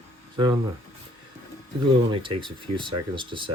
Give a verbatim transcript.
So, the glue only takes a few seconds to set.